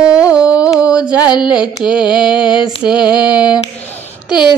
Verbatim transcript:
जल के से